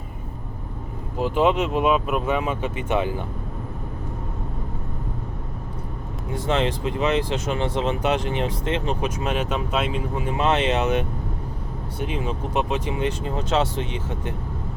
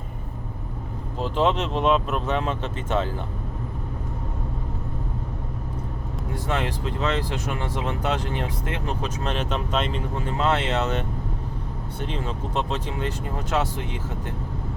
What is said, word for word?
Бо то би була проблема капітальна. Не знаю, сподіваюся, що на завантаження встигну, хоч в мене там таймінгу немає, але все рівно купа потім лишнього часу їхати.